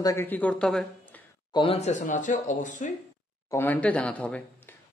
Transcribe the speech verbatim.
তাকে কি করতে হবে? কমেন্ট সেকশন আছে, অবশ্যই কমেন্টে জানাতে হবে।